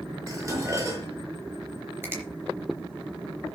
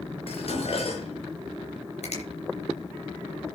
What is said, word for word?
(no speech)